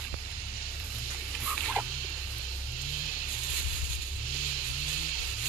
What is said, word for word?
(no speech)